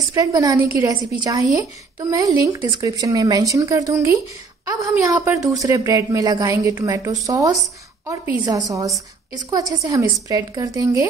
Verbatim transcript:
Spread बनाने की recipe चाहिए तो मैं लिंक डिस्क्रिप्शन में मेंशन कर दूंगी। अब हम यहाँ पर दूसरे ब्रेड में लगाएंगे टोमेटो सॉस और पिज़्ज़ा सॉस। इसको अच्छे से हम स्प्रेड कर देंगे।